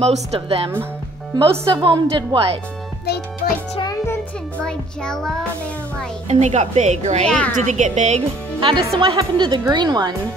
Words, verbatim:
Most of them. Most of them did what? They like turned into like Jello. They were like. And they got big, right? Yeah. Did it get big? Yeah. Addison, what happened to the green one?